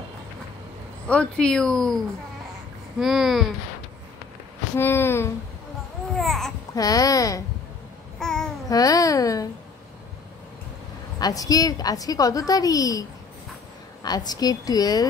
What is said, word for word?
Otiyu. হুম হুম হ্যাঁ হ্যাঁ আজকে আজকে কত তারিখ? আজকে টুয়েলভ